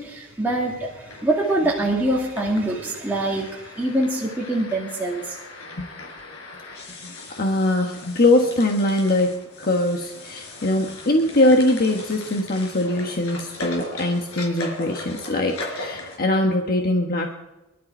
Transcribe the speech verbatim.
But what about the idea of time loops, like events repeating themselves? Uh, closed timeline like curves. You know, in theory, they exist in some solutions to Einstein's equations, like around rotating black